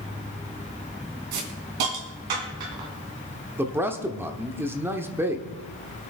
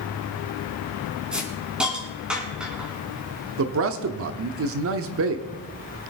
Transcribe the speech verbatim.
The breast of mutton is nice bake.